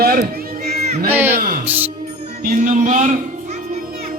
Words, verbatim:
नैना, तीन नंबर